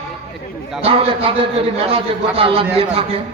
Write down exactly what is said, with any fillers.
তাহলে তাদের যদি মেরাজে গোটা আল্লাহ দিয়ে থাকেন